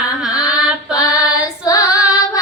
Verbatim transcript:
Mahap